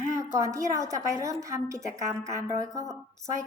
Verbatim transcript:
อา ก่อนที่เราจะไปเริ่มทำกิจกรรมการร้อยข้อ สร้อย